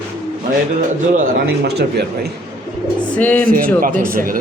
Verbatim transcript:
মানে এটা জোড়া রানিং মাস্টার পেয়ার ভাই, সেম চোখ দেখছেন।